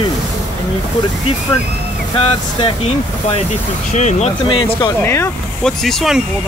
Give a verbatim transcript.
And you put a different card stack in, play a different tune. Like the man's got now. What's this one?